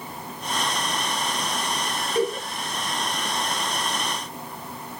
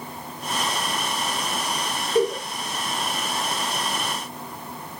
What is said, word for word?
(no speech)